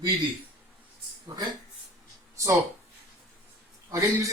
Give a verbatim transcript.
B D. Okay, so again using